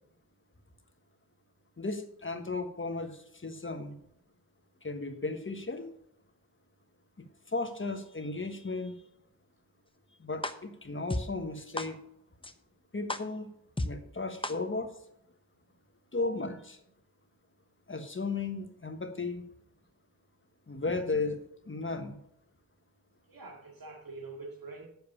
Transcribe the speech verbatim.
This anthropomorphism can be beneficial. It fosters engagement, but it can also mislead. People may trust robots too much, assuming empathy where there is none. Yeah, exactly. You know, which bring